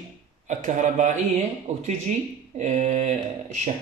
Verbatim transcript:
الكهربائية وتجي شحن.